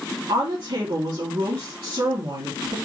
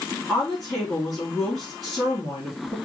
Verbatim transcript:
On the table was a roast sirloin of